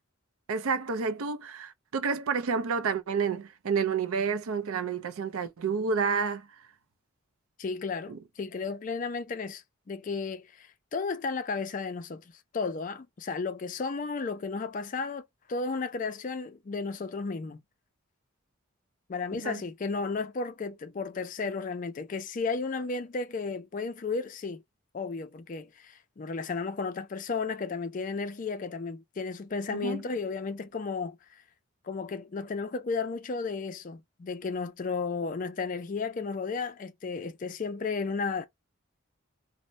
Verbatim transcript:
Exacto, o sea, y tú, tú crees, por ejemplo, también en, en el universo, en que la meditación te ayuda. Sí, claro, sí, creo plenamente en eso, de que todo está en la cabeza de nosotros, todo, ¿ah? O sea, lo que somos, lo que nos ha pasado, todo es una creación de nosotros mismos. Para mí es Exacto. así, que no, no es porque te- por terceros realmente, que si hay un ambiente que puede influir, sí, obvio, porque nos relacionamos con otras personas que también tienen energía, que también tienen sus Ujú. pensamientos y obviamente es como como que nos tenemos que cuidar mucho de eso, de que nuestro, nuestra energía que nos rodea esté, esté siempre en una